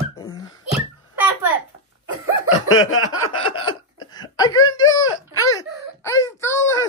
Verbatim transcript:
Back flip. I couldn't do it. I I fell